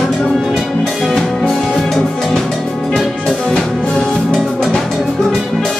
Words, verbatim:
(no speech)